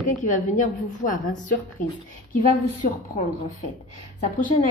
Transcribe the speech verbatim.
Quelqu'un qui va venir vous voir, hein, surprise, qui va vous surprendre en fait. Sa prochaine